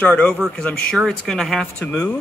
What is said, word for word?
start over because I'm sure it's gonna have to move.